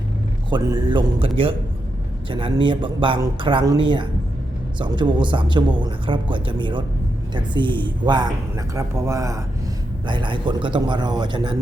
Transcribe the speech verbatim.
คนลงกันเยอะฉะนั้นเนี่ยบางครั้งเนี่ยสองชั่วโมงสามชั่วโมงนะครับกว่าจะมีรถแท็กซี่ว่างนะครับเพราะว่าหลายๆคนก็ต้องมารอฉะนั้น